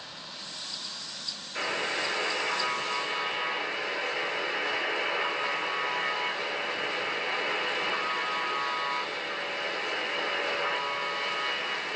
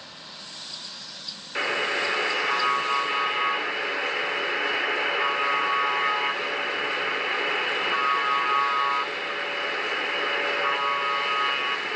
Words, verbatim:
(no speech)